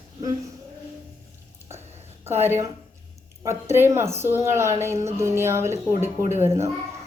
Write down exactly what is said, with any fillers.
കാര്യം അത്രയും അസുഖങ്ങളാണ് ഇന്ന് ദുനിയാവിൽ കൂടിക്കൂടി വരുന്നത്.